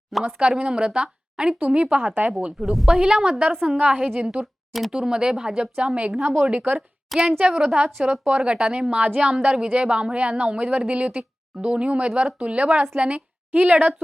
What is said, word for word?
नमस्कार, मी नम्रता आणि तुम्ही पाहताय बोलफिडू। पहिला मतदारसंघ आहे जिंतूर। जिंतूरमध्ये भाजपच्या मेघना बोर्डीकर यांच्या विरोधात शरद पवार गटाने माजी आमदार विजय बांबळे यांना उमेदवारी दिली होती। दोन्ही उमेदवार तुल्यबळ असल्याने ही लढत